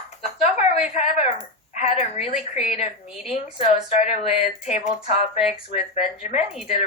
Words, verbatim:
So, so far we've had a had a really creative meeting. So it started with table topics with Benjamin. He did a